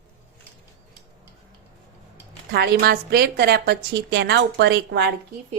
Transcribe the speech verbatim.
થાળીમાં સ્પ્રેડ કર્યા પછી તેના ઉપર એક વાડકી